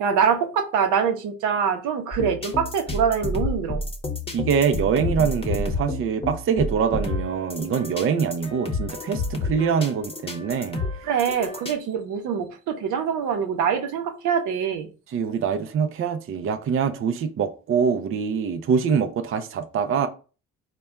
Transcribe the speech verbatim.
야, 나랑 똑같다. 나는 진짜 좀 그래. 좀 빡세게 돌아다니면 너무 힘들어. 이게 여행이라는 게 사실 빡세게 돌아다니면 이건 여행이 아니고 진짜 퀘스트 클리어하는 거기 때문에. 그래, 그게 진짜 무슨 뭐 국도 대장정도 아니고 나이도 생각해야 돼. 그치, 우리 나이도 생각해야지. 야, 그냥 조식 먹고 우리 조식 먹고 다시 잤다가